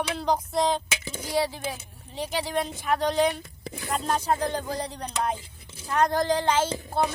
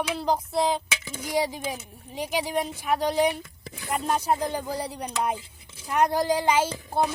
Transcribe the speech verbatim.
Comment বক্সে দিয়ে দিবেন, লিখে দিবেন স্বাদ হলে আর না স্বাদ হলে বলে দিবেন ভাই। স্বাদ হলে লাইক কমেন্ট